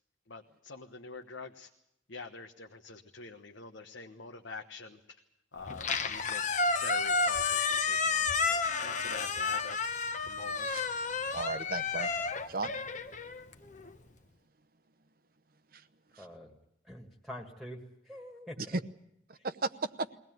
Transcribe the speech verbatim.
But some of the newer drugs, yeah, there's differences between them, even though they're same mode of action. Uh, you get better responses from certain ones. So that's what I have to add at the moment. Alrighty, thanks, Frank. Sean? Uh, times two.